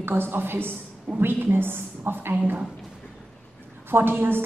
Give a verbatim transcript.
because of his weakness of anger. Forty years